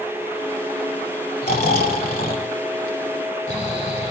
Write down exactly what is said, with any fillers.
(no speech)